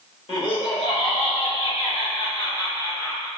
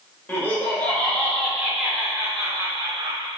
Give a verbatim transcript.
(no speech)